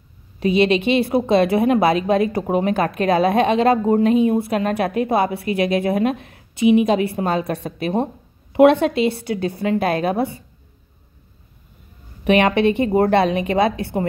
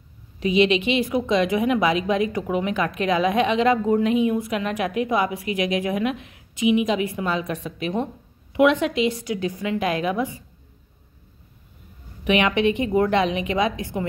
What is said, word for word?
तो ये देखिए इसको जो है ना बारीक बारीक टुकड़ों में काट के डाला है। अगर आप गुड़ नहीं यूज़ करना चाहते तो आप इसकी जगह जो है ना चीनी का भी इस्तेमाल कर सकते हो, थोड़ा सा टेस्ट डिफरेंट आएगा बस। तो यहाँ पे देखिए गुड़ डालने के बाद इसको